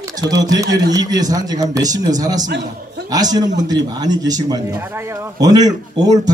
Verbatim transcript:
저도 대결에 이 구에서 한 지가 한 몇십 년 살았습니다. 아시는 분들이 많이 계시구만요. 오늘 오월